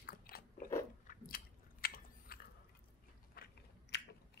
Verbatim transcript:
(no speech)